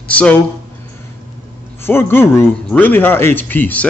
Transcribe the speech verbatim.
So for Guru, really high H P,